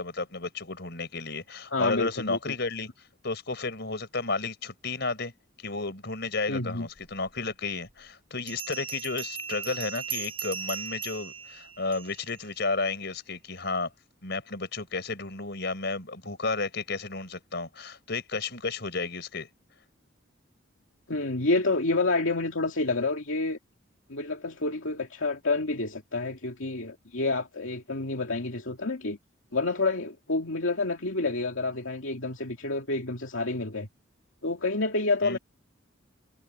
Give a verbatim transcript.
मतलब अपने बच्चों को ढूंढने के लिए। हाँ और अगर उसने बिल्कुल नौकरी बिल्कुल। कर ली तो उसको फिर हो सकता है मालिक छुट्टी ही ना दे कि वो ढूंढने जाएगा हम्म कहाँ, हम्म। उसकी तो नौकरी लग गई है। तो ये इस तरह की जो स्ट्रगल है ना, कि एक मन में जो अ, विचलित विचार आएंगे उसके, कि हाँ मैं अपने बच्चों को कैसे ढूंढूं, या मैं भूखा रह के कैसे ढूंढ सकता हूँ। तो एक कश्मकश हो जाएगी उसके। हम्म, ये तो ये वाला आइडिया मुझे थोड़ा सही लग रहा है, और ये मुझे लगता है स्टोरी को एक अच्छा टर्न भी दे सकता है, क्योंकि ये आप एकदम नहीं बताएंगे जैसे होता है ना कि, वरना थोड़ा वो मुझे लगता है नकली भी लगेगा अगर आप दिखाएंगे एकदम से बिछड़े और फिर एकदम से सारे मिल गए। तो कहीं ना कहीं या तो हमें